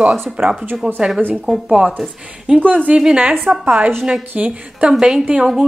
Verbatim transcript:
negócio próprio de conservas em compotas. Inclusive nessa página aqui também tem alguns